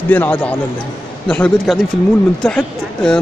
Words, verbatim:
بينعاد على ال... نحن قد قاعدين في المول من تحت.